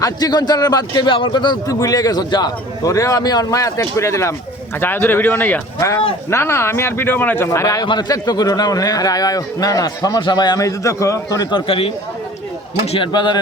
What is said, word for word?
আচ্ছি কনসারের বাদ কেবি আমার কথা তুই ভুলে গেছো যা তোরেও আমি অনমায় ত্যাগ করে দিলাম আচ্ছা আয়ো দূরে ভিডিও বানাই হ্যাঁ না না আমি আর ভিডিও বানাইতাম আরে আয়ো মানে ত্যাগ তো করো না আরে আয়ো আয়ো না না সমস্যা ভাই আমি এই যে দেখো তরি তরকারি মুন্সিয়ার বাজারে